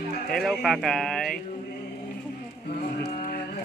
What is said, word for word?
Hello, Kakay.